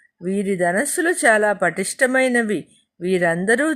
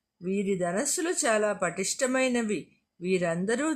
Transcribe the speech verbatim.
వీరి ధనస్సులు చాలా పటిష్టమైనవి. వీరందరూ